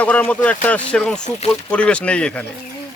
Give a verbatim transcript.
করার মতো একটা সেরকম সুপরিবেশ নেই এখানে।